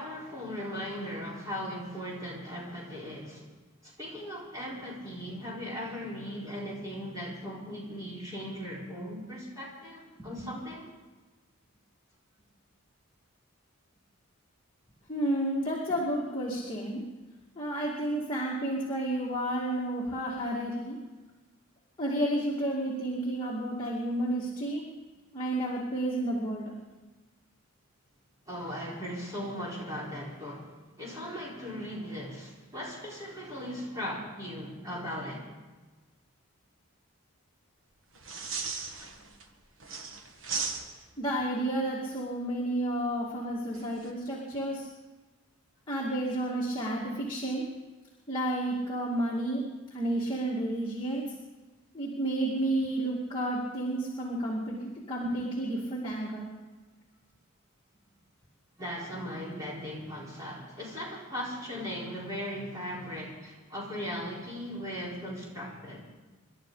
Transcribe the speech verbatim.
powerful reminder of how important empathy is. Speaking of empathy, have you ever read anything that completely changed your own perspective on something? Hmm, that's a good question. Uh, I think Sapiens by Yuval Noah Harari really shifted me thinking about our human history and our place in the world. Oh, I've heard so much about that book. It's on my to read list. What specifically struck you about it? The idea that so many of our societal structures are based on a shared fiction like uh, money, nation, and religions. It made me look at things from complete, completely different angle. That's a mind-bending concept. It's like a questioning the very fabric of reality we've constructed.